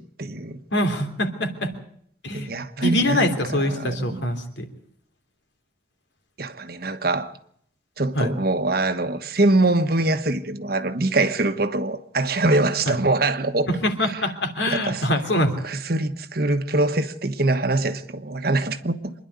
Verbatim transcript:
っていう。うん、やっぱりビビらないですか、そういう人たちと話して。やっぱね、なんか、ちょっとはい。もう、あの、専門分野すぎて、もう、あの、理解することを諦めました。はい。もう、あの、やっぱあ、そうなんですか。薬作るプロセス的な話はちょっとわかんないと思う。